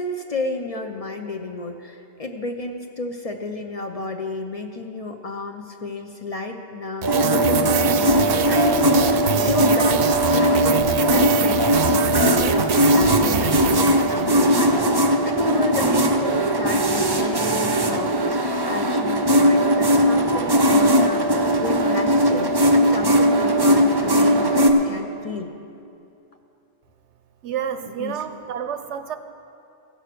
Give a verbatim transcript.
Doesn't stay in your mind anymore. It begins to settle in your body, making your arms feel light now and your thoughts feel lighter and relaxed. Feel the muscles start releasing soft, attachment points and something you will message and something you can't name but can feel. Yes, you Yes. know, that was such a